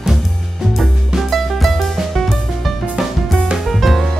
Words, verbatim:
(no speech)